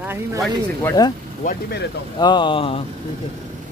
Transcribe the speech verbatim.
गुवाहाटी से, गुवाहाटी में रहता हूँ। हाँ हाँ ठीक है।